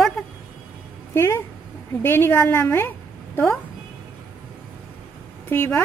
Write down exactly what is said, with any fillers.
फिर डे निकालना है तो थ्री बार